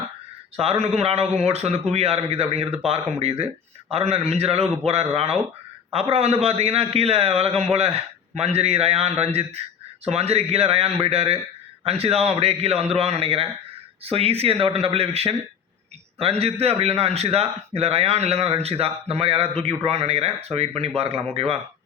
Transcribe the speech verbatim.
So அருணுக்கும் ராணாவுக்கும் oats வந்து குவிய ஆரம்பிக்குது அப்படிங்கிறது பார்க்க முடியுது. அருண் மிஞ்சிற அளவுக்கு போகிறார் ராணவ். அப்புறம் வந்து பார்த்தீங்கன்னா கீழே வழக்கம் போல் மஞ்சரி, ரயான், ரஞ்சித். ஸோ மஞ்சரி கீழே, ரயான் போயிட்டார். அன்ஷிதாவும் அப்படியே கீழே வந்துடுவாங்கன்னு நினைக்கிறேன். ஸோ ஈஸியாக இந்த வட்டம் டபுள் எவிக்ஷன். ரஞ்சித் அப்படி இல்லைன்னா அன்ஷிதா, இல்லை ரயான் இல்லைன்னா ரஞ்சிதா, இந்த மாதிரி யாராவது தூக்கி விட்ருவான்னு நினைக்கிறேன். ஸோ வெயிட் பண்ணி பார்க்கலாம். ஓகேவா?